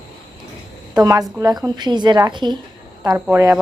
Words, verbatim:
তো মাছগুলো এখন ফ্রিজে রাখি, তারপরে আবার